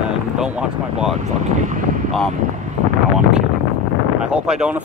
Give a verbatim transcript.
And don't watch my vlog, fuck you. Um, no, I'm kidding. I hope I don't